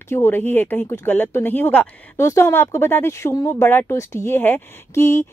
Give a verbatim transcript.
क्यों हो रही है, कहीं कुछ गलत तो नहीं होगा। दोस्तों हम आपको बता दें, शो में बड़ा ट्विस्ट ये है कि